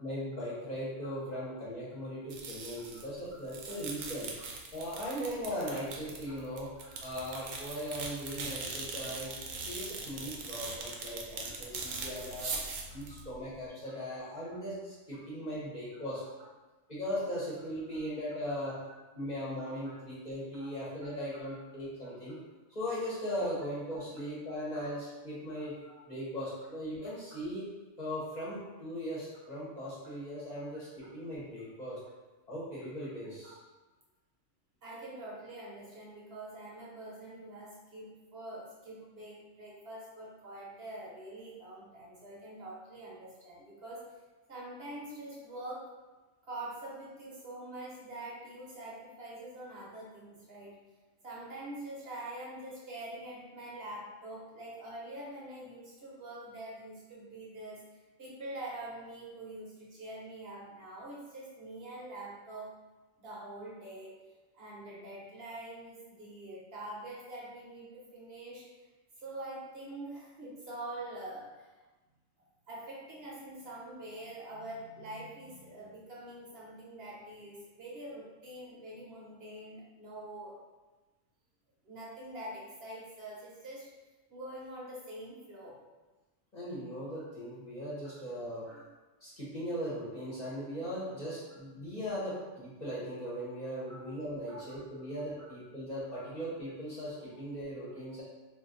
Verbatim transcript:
by bike ride uh, from Kanyakumari to Chennai because of that's the reason. Uh, I'm in a night shift, you know, uh, while I'm doing exercise, face many problems like anxiety and uh, stomach upset. Uh, I'm just skipping my breakfast because the shift will be end at uh, ma- morning three thirty. After that, I can take something. So I just uh, going to sleep and I'll skip my breakfast. So you can see uh, from two years, from past two years, I'm just skipping my breakfast. How terrible it is. I can totally understand because I am a person who has skipped for skipped break, breakfast for quite a really long time. So I can totally understand because sometimes just work caught up with you so much that you sacrifices on other things, right? Sometimes just I am just staring at my laptop. Like earlier when I used to work, there used to be this people around me who used to cheer me up. Now it's just me and laptop the whole day, and the deadlines, the targets that we need to finish. So I think it's all uh, affecting us in some way. Our life is uh, becoming something that is very routine, very mundane. No, nothing that excites us. It's just going on the same flow. And you know the thing, we are just uh, skipping our routines, and we are just we are the people. I think uh, when we are doing our night shift, we are the people. The particular peoples are skipping their routines